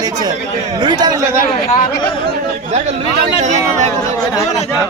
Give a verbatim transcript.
Luis টানি লাগা Luis টানি লাগা